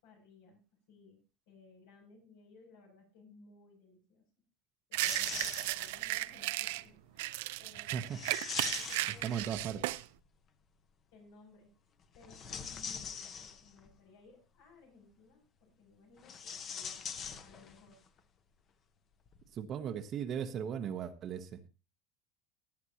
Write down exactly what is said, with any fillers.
parrillas así eh, grandes en ellos, y la verdad que es muy delicioso. Estamos en todas partes. El nombre. Pero me gustaría ir a Argentina porque me imagino que es mejor. Supongo que sí, debe ser bueno igual ese.